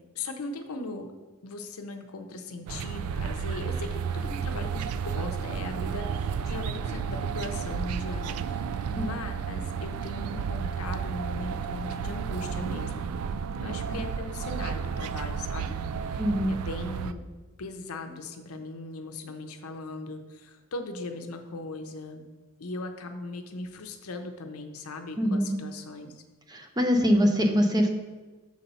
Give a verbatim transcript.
Só que não tem quando você não encontra sentido, prazer. Eu sei que todo mundo trabalha com o que gosta, é a vida geralmente você encontra duração de um, mas eu tenho encontrado um momento muito de angústia mesmo. Eu acho que é pelo cenário do trabalho, sabe? É Uhum. bem pesado, assim, pra mim, emocionalmente falando. Todo dia a mesma coisa. E eu acabo meio que me frustrando também, sabe? Com as Uhum. situações. Mas assim, você você